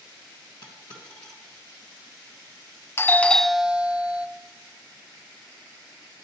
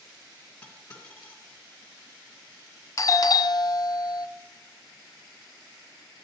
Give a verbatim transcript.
(no speech)